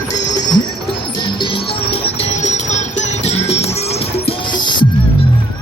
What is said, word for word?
(no speech)